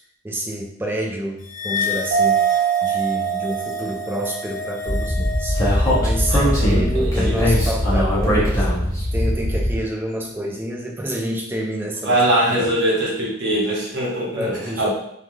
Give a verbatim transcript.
esse prédio, vamos dizer assim, de, de um futuro próspero para todos nós. The hot protein can base on our breakdowns. Tenho, tenho que aqui resolver umas coisinhas, depois a gente termina essa. Vai lá resolver as pepinas.